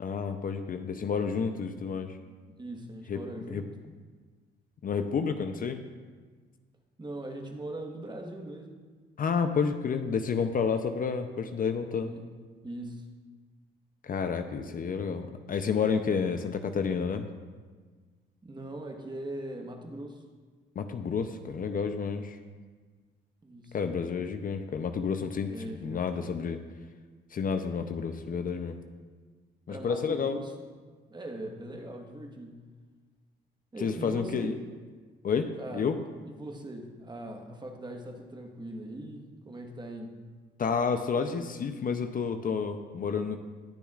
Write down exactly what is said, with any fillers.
Ah, pode crer. Daí vocês moram juntos e tudo mais. Isso, a gente mora Re- junto. re- Na República, não sei. Não, a gente mora no Brasil mesmo. Ah, pode crer. Daí vocês vão pra lá só pra, pra estudar e voltar. Isso. Caraca, isso aí é legal. Aí você mora em quê? Santa Catarina, né? Não, aqui é Mato Grosso. Mato Grosso, cara, legal demais. Cara, Isso. o Brasil é gigante, cara. Mato Grosso não sei tipo, É. nada sobre. Sei nada sobre Mato Grosso, de verdade mesmo. Mas Cara, parece ser Mato legal. Grosso. É, é legal, divertido. É, Vocês e fazem o você? quê? Oi? Cara, e Eu? você? A, a faculdade está tudo tranquila aí? Como é que tá indo? Tá, eu sou lá de Recife, mas eu tô, tô morando